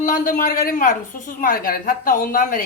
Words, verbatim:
Kullandığım margarin vardı. Susuz margarin. Hatta ondan vereyim.